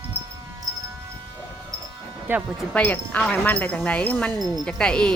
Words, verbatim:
เจ้าปัจจุบันอยากเอาให้มันได้จังไดมันอยากได้เอง